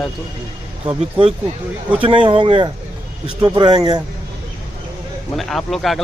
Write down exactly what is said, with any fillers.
तो, तो अभी कोई कुछ नहीं होंगे, स्टॉप रहेंगे। मैंने आप लोग का